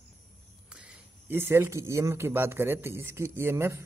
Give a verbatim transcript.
इस सेल की ईएमएफ की बात करें तो इसकी ईएमएफ